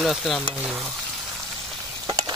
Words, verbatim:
রাস্তা রান্না হয়ে যাবে।